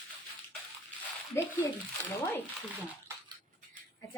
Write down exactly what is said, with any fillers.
দেখিয়ে দিচ্ছি বাবা একটু। আচ্ছা